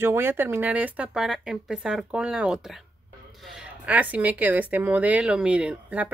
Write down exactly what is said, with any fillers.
Yo voy a terminar esta para empezar con la otra. Así me quedó este modelo, miren. La